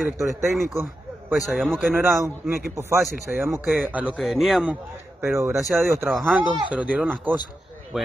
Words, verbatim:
Directores técnicos, pues sabíamos que no era un, un equipo fácil, sabíamos que a lo que veníamos, pero gracias a Dios trabajando se nos dieron las cosas.